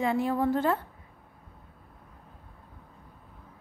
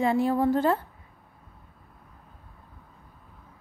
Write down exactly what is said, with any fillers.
জানিও বন্ধুরা।